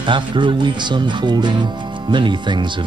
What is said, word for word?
After a week's unfolding, many things have